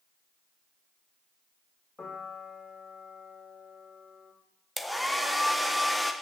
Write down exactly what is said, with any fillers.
(no speech)